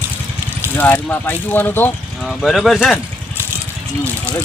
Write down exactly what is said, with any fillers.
હારમાં પાઈ જવાનું તો બરોબર છે ને. હવે